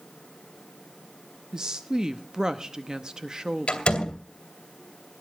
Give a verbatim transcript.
His sleeve brushed against her shoulder.